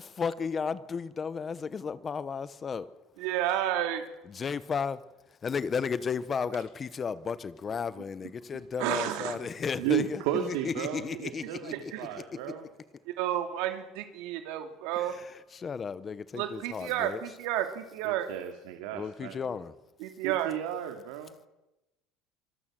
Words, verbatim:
fuck are y'all three dumbass niggas up by myself? Yeah, all right. J five. That nigga, that nigga J five got to peach out a bunch of gravel in there. Get your dumb ass out of here, you nigga. Pussy, bro. Yo, why you dicky, you know, bro? Shut up, nigga. Take Look, this P T R, hard, P T R, P T R. Look, P T R. P T R. P T R, bro.